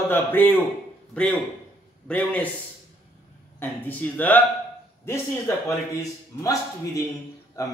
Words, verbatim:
the brave, brave, braveness, and this is the this is the qualities must within